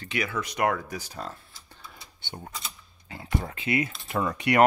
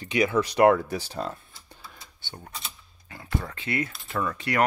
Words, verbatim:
to get her started this time. So we're going to put our key, turn our key on.